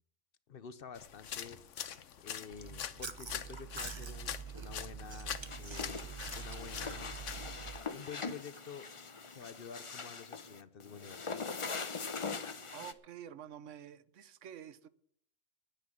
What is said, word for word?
Me gusta bastante eh, porque siento yo que va a ser un- una buena, eh, una buena, un buen proyecto que va a ayudar como a los estudiantes de la universidad. Ok, hermano, me dices que estu-